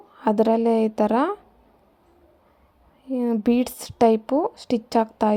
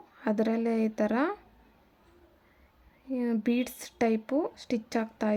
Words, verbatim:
ಅದರಲ್ಲೇ ಈ ಥರ ಬೀಡ್ಸ್ ಟೈಪು ಸ್ಟಿಚ್ ಆಗ್ತಾ